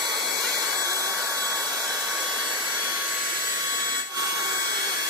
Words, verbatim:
(no speech)